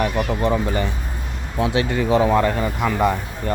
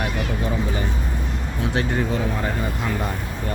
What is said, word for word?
কত গরম বেলায় পঞ্চাশ ডিগ্রি গরম আর এখানে ঠান্ডা।